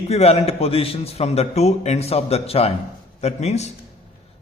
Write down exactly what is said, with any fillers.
equivalent positions from the two ends of the chain. That means